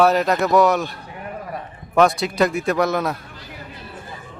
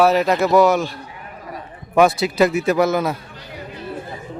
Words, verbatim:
আর এটাকে ball pass ঠিকঠাক দিতে পারলো না।